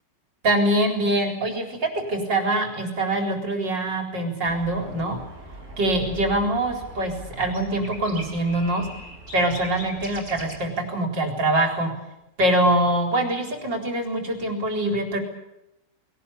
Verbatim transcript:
También bien. Oye, fíjate que estaba, estaba el otro día pensando, ¿no? Que llevamos pues algún tiempo conociéndonos, pero solamente en lo que respecta como que al trabajo. Pero bueno, yo sé que no tienes mucho tiempo libre, pero